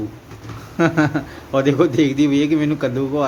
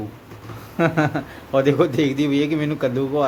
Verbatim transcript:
ਉਹਦੇ ਕੋਲ ਦੇਖਦੀ ਵੀ ਹੈ ਕਿ ਮੈਨੂੰ ਕੱਦੂ ਕੋ